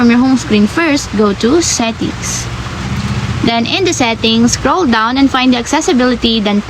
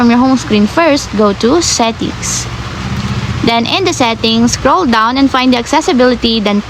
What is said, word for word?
From your home screen, first go to Settings. Then in the settings, scroll down and find the accessibility, then